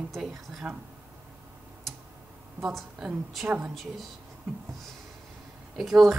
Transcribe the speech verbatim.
tegen te gaan. Wat een challenge is. Ik wilde